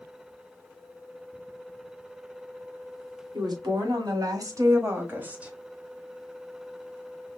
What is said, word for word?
He was born on the last day of August.